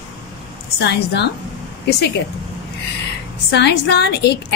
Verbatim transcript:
साइंसदान किसे कहते हैं? साइंसदान एक